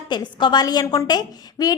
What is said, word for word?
తెలుసుకోవాలి అనుకుంటే వీడియో